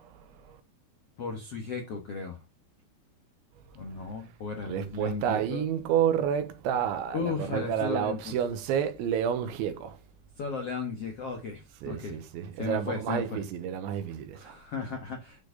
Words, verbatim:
Por Suijeco, creo. ¿O no? ¿O era Respuesta incorrecta. Uf, la correcta era la opción C, León Gieco. Solo León Gieco, ok. Sí, okay. sí, sí. Esa era fue, más difícil, fue. era más difícil esa.